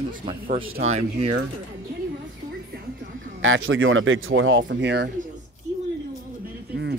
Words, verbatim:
This is my first time here. Actually going a big toy haul from here. Mm,